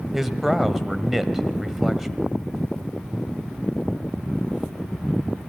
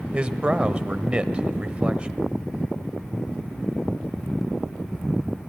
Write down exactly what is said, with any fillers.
His brows were knit in reflection.